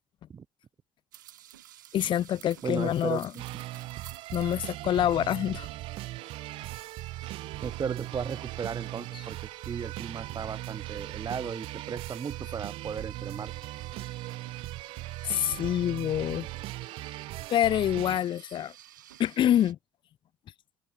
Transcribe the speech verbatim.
Y siento que el clima bueno, no, no me está colaborando. Espero te puedas recuperar entonces, porque sí, el clima está bastante helado y se presta mucho para poder enfermarte. Sí, vos. Pero igual, o sea,